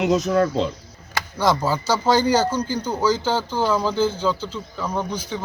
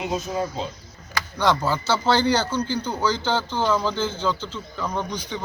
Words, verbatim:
ঘোষণার পর না বার্তা পাইনি এখন, কিন্তু ওইটা তো আমাদের যতটুকু আমরা বুঝতে